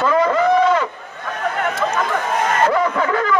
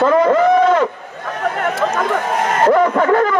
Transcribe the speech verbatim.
चलो